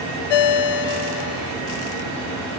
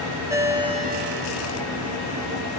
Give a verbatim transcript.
(no speech)